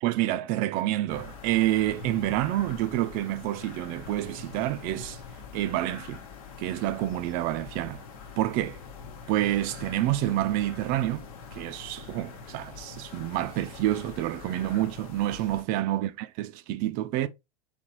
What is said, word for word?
Pues mira, te recomiendo. Eh, en verano yo creo que el mejor sitio donde puedes visitar es eh, Valencia, que es la Comunidad Valenciana. ¿Por qué? Pues tenemos el mar Mediterráneo, que es, uh, o sea, es es un mar precioso, te lo recomiendo mucho. No es un océano, obviamente, es chiquitito, pero